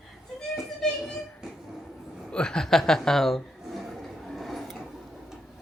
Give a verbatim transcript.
Si Timmy sa penguin! Wow!